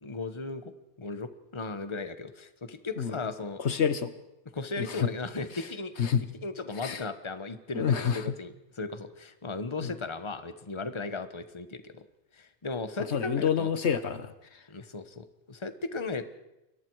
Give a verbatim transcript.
ごじゅうご、ごじゅうろく、ななぐらいだけど、そう結局さ、うん、その腰やりそう。腰やりそうだけど、定期的に、定期的にちょっとまずくなって、あの、言ってるんだけど、そういうことに、それこそ、まあ、運動してたら、まあ、別に悪くないかなと思って見てるけど、でも、そうやって考えると、運動のせいだからな。そうそう。そうやって考える